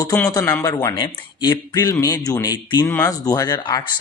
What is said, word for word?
প্রথমত নাম্বার ওয়ানে April May June এই তিন মাস দু হাজার আট